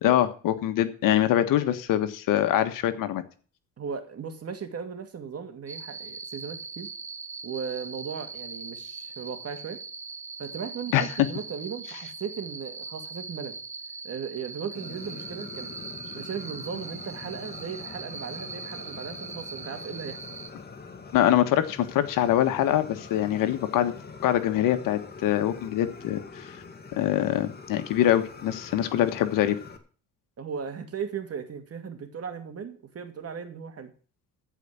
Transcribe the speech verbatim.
اه ووكينج ديد يعني ما تابعتوش، بس بس عارف شويه معلومات. هو بص ماشي تمام بنفس النظام، ان هي ح- سيزونات كتير، وموضوع يعني مش واقعي شويه. فتابعت منه ثلاث سيزونات تقريبا، فحسيت ان خلاص حسيت بملل. ذا ووكينج ديد المشكله كان ماشي بنظام ان انت الحلقه زي الحلقه اللي بعدها زي الحلقه اللي بعدها، فانت خلاص انت عارف ايه اللي هيحصل. انا انا ما اتفرجتش ما اتفرجتش على ولا حلقه، بس يعني غريبه قاعده القاعده الجماهيريه بتاعت ووكينج ديد يعني كبيره قوي، الناس الناس كلها بتحبه تقريبا. هو هتلاقي فيهم فئتين، فيها اللي بتقول عليه ممل وفيها بتقول عليه ان هو حلو.